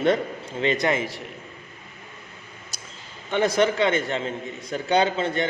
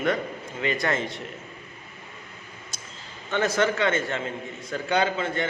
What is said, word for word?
અંદર વેચાય છે. અને સરકારી જામીનગીરી, સરકાર પણ જ્યારે